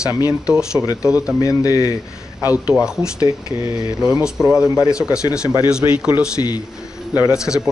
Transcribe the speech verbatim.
Sobre todo también de autoajuste, que lo hemos probado en varias ocasiones en varios vehículos y la verdad es que se